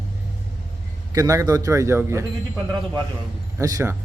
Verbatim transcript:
ਕਿੰਨਾ ਕਿ ਦੁੱਧ ਚਵਾਈ ਜਾਊਗੀ? ਇਹਦੇ ਵਿੱਚ ਪੰਦਰਾਂ ਤੋਂ ਬਾਅਦ ਚਵਾਊਗੀ। ਅੱਛਾ।